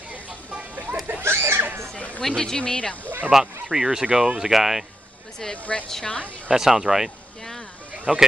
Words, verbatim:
When did you meet him? About three years ago. It was a guy. Was it Brett Schott? That sounds right. Yeah. Okay.